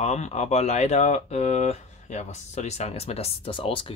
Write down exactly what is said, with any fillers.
haben aber leider, äh, ja, was soll ich sagen, erstmal das, das ausge